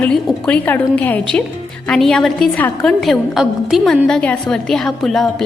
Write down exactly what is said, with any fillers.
उकळी काढून घ्यायची आणि यावरती झाकण ठेवून अगदी मंद गॅसवरती हा पुलाव